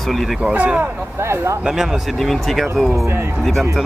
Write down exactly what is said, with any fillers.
Solite cose. Damiano si è dimenticato di pantaloni.